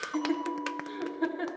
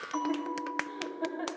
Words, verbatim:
(no speech)